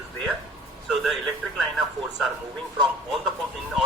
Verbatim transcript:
there. So the electric line of force are moving from all the in all